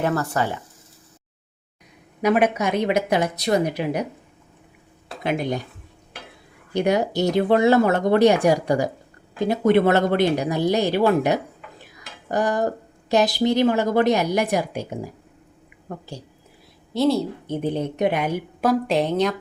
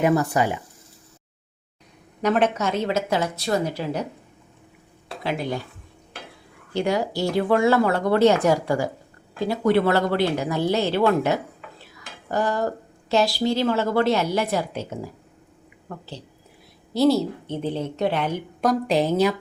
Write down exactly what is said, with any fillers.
ഗരം മസാല. നമ്മുടെ കറി ഇവിടെ തിളച്ച് വന്നിട്ടുണ്ട്, കണ്ടില്ലേ. ഇത് എരിവുള്ള മുളക് പൊടിയാണ് ചേർത്തത്, പിന്നെ കുരുമുളക് പൊടിയുണ്ട്, നല്ല എരിവുണ്ട്. കാശ്മീരി മുളക് പൊടി അല്ല ചേർത്തേക്കുന്നത്. ഓക്കെ, ഇനിയും ഇതിലേക്ക് ഒരല്പം തേങ്ങ